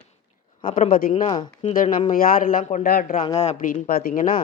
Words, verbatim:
அப்புறம் பார்த்திங்கன்னா இந்த நம்ம யாரெல்லாம் கொண்டாடுறாங்க அப்படின்னு பார்த்திங்கன்னா